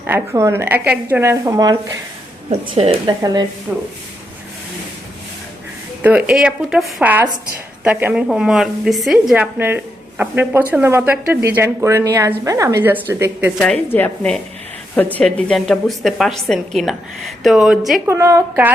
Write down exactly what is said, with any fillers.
এখন এক একজনের হোমওয়ার্ক হচ্ছে দেখালে একটু। তো এই আপুটা ফার্স্ট, তাকে আমি হোমওয়ার্ক দিছি যে আপনার আপনার পছন্দ মতো একটা ডিজাইন করে নিয়ে আসবেন, আমি জাস্ট দেখতে চাই যে আপনি হচ্ছে ডিজাইনটা বুঝতে পারছেন কিনা। তো যে কোনো কাজ